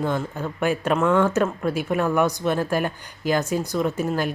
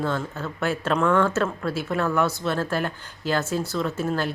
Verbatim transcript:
അപ്പോൾ എത്രമാത്രം പ്രതിഫലം അള്ളാഹു സുബ്ഹാനഹു വ തആല യാസീൻ സൂറത്തിന് നൽകി.